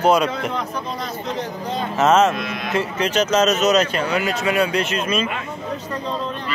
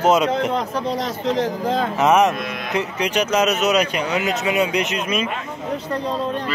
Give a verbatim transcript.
boribdi. Vaqtda bolasi to'laydi-da. Ha, ko'chatlari zo'r ekan. o'n uch million besh yuz ming.